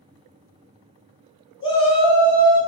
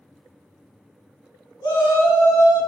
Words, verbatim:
(no speech)